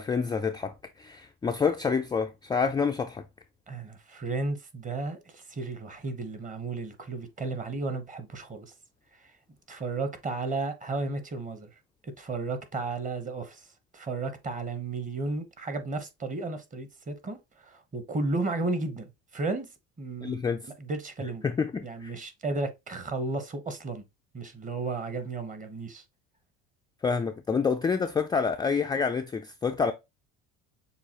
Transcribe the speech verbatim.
فريندز هتضحك. ما اتفرجتش عليه بصراحه عشان عارف ان انا مش هضحك. انا فريندز ده السيري الوحيد اللي معمول اللي كله بيتكلم عليه وانا ما بحبوش خالص. اتفرجت على هاو اي ميت يور ماذر، اتفرجت على ذا اوفيس، اتفرجت على مليون حاجه بنفس الطريقه نفس طريقه السيت كوم وكلهم عجبوني جدا. فريندز ما قدرتش اكلمه يعني مش قادر اخلصه اصلا، مش اللي هو عجبني او ما عجبنيش. فاهمك. طب انت قلت لي انت اتفرجت على اي حاجه على نتفليكس، اتفرجت على